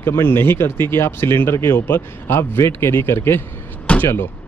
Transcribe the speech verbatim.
Comment नहीं करती कि आप सिलेंडर के ऊपर आप वेट कैरी करके चलो।